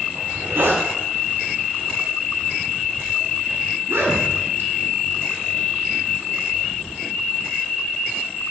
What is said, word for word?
(no speech)